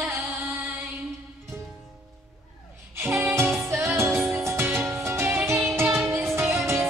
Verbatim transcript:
Hey, so sister, ain't got this here,